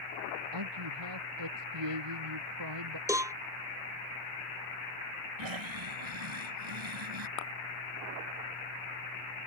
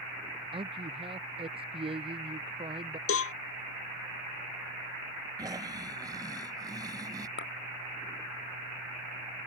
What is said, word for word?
Aren't you half expiating your crime?